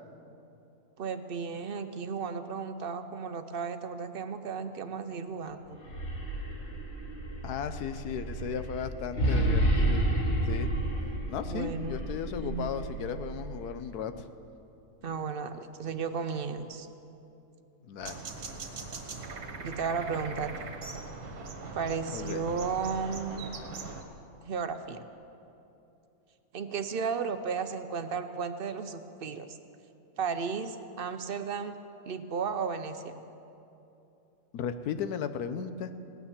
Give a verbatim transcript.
Pues bien, aquí jugando preguntados como la otra vez, ¿te acuerdas que habíamos quedado en que vamos a seguir jugando? Ah, sí, sí, ese día fue bastante divertido. Sí. No, sí, yo Bueno, estoy desocupado. Si quieres podemos jugar un rato. ah, bueno, dale, entonces yo comienzo. Dale. Yo te voy a preguntar, Ok. pareció geografía. ¿En qué ciudad europea se encuentra el Puente de los Suspiros? ¿París, Ámsterdam, Lisboa o Venecia? Repíteme la pregunta.